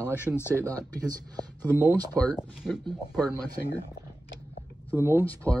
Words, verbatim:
I shouldn't say that, because for the most part, pardon my finger, for the most part,